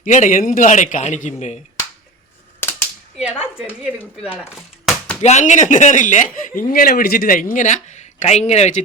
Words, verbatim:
ഈടെ എന്തുവാടെ കാണിക്കുന്നേ? അങ്ങനെ നേറില്ലേ, ഇങ്ങനെ പിടിച്ചിട്ട് ഇങ്ങനെ കൈ ഇങ്ങനെ വെച്ചിട്ട്